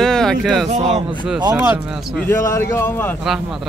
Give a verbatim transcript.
Aka, sog'misiz? Omad, videolariga omad. Rahmat.